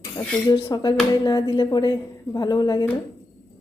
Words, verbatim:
আর পুজোর সকালবেলায় না দিলে পরে ভালোও লাগে না।